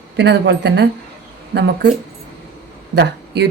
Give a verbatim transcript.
പിന്നെ അതുപോലെ തന്നെ നമുക്ക് ഇതാ ഈ